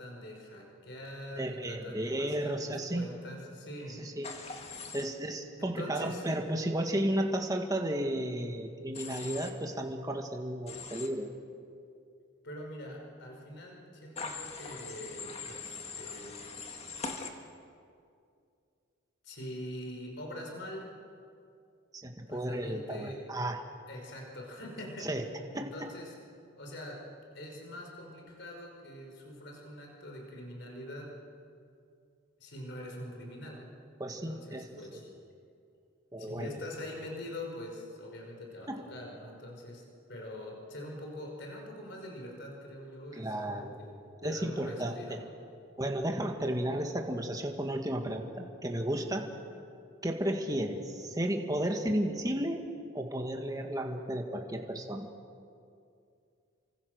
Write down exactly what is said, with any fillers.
Deja que hable, también va a ser Depender, o sea, muy sí, fuerte, eso sí, sí. sí. Es, es complicado, Entonces, pero pues igual si hay una tasa alta de criminalidad, pues también corres el mismo peligro. pero mira, al final siento yo que este, si obras mal, Se te pues pudre el alguien tamal. te... Ah, Exacto. sí. Entonces, o sea, es más complicado que sufras un acto de criminalidad si no eres un criminal. Pues sí, Entonces, eso sí. pues, Pero si ya bueno, estás ahí metido, pues obviamente te va a tocar, ¿no? Entonces, pero ser un poco, tener un poco más de libertad, creo yo, es algo claro, que te es da un respiro. importante. Bueno, déjame terminar esta conversación con una última pregunta, que me gusta. ¿Qué prefieres? ¿Ser, poder ser invisible o poder leer la mente de cualquier persona?